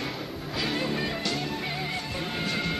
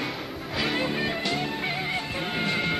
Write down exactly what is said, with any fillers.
(no speech)